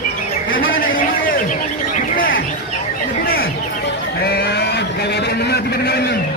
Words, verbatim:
Mana? Mana? Eh, kalau ada mana kita dengar.